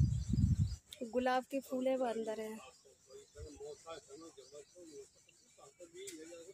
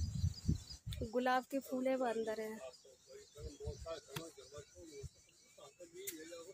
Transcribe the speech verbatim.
गुलाब के फूल है वो अंदर है।